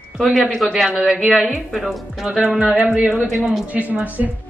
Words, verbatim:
Todo el día picoteando de aquí y de allí, pero que no tenemos nada de hambre. Yo creo que tengo muchísima sed.